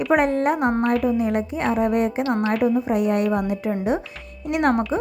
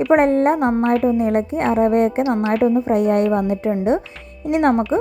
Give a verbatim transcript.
ഇപ്പോൾ എല്ലാം നന്നായിട്ടൊന്ന് ഇളക്കി ആ റവയൊക്കെ നന്നായിട്ടൊന്ന് ഫ്രൈ ആയി വന്നിട്ടുണ്ട്. ഇനി നമുക്ക്